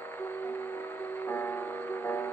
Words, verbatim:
(no speech)